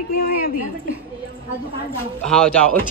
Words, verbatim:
हाँ जाओ।